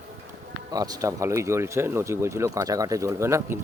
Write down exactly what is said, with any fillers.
আঁচটা ভালোই জ্বলছে। নচি বলছিল কাঁচা কাঠে জ্বলবে না, কিন্তু